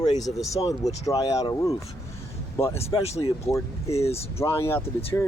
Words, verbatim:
rays of the sun which dry out a roof. But especially important is drying out the material